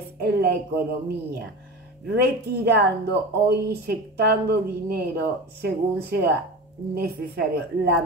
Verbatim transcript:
en la economía, retirando o inyectando dinero según sea necesario. La